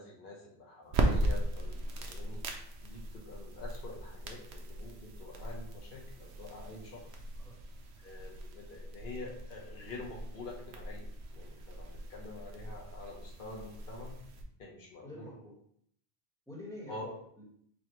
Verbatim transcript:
الناس البحرية دي بتبقى من أسوأ الحاجات اللي ممكن توقعني في مشاكل أو توقع أي شخص إن هي غير مقبولة اجتماعيا، يعني لو هنتكلم عليها على مستوى المجتمع هي مش غير مقبولة. مقبولة ودينيا اه برضه.